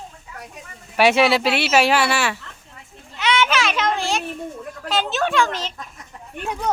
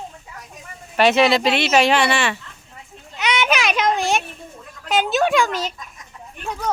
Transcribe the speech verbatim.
ไปเชิญไปดิไปย่าน่ะเออถ่ายทวิตเห็นยูทวิต